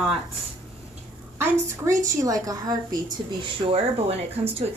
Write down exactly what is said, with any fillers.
I'm screechy like a harpy, to be sure, but when it comes to